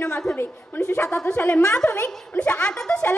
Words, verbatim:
মাধ্যমিক উনিশশো সাতাত্তর সালে মাধ্যমিক উনিশশো আটাত্তর সালে